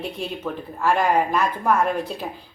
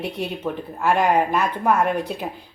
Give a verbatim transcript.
கீரி போட்டுக்கு அரை நான் சும்மா அரை வச்சுருக்கேன்.